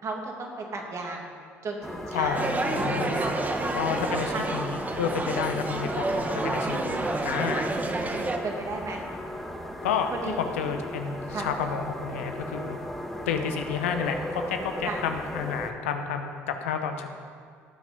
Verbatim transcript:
เขาจะต้องไปตัดยางจนถึงใชเช้าเลย ่ อ๋อ มันอาจจะช่วงนี้ เออ เป็นไปได้นะบางทีมันไม่ได้ฉีด อา เจอแบบนี้ได้ไหม? ก็ที่ผมเจอจะเป็นค่ชาวะ ประมง แห ก็คือตื่นตี สี่ ตี ห้า นี่แหละ ก๊อกแก๊ก ค่ะ ๆ ทำอาหาร ทำ ทำกับข้าวตอนเช้า